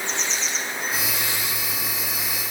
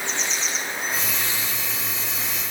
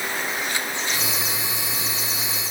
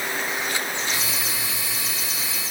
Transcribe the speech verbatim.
(no speech)